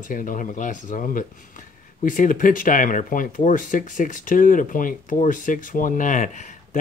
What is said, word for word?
I don't have my glasses on, but we see the pitch diameter, point four six six two to point four six one nine.